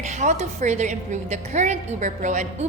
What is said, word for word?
how to further improve the current Uber Pro and Uber